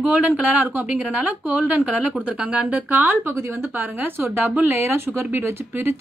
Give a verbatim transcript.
Golden கலரா இருக்கும் அப்படிங்கறனால கோல்டன் கலர்ல கொடுத்திருக்காங்க. அந்த கால் பகுதி வந்து பாருங்க. சோ டபுள் லேயரா சுகர் பீட் வச்சு பிரிச்சு